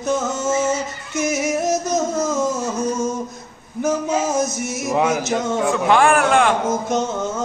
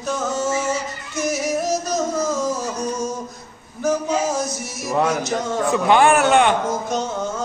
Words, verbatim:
सुभान अल्लाह।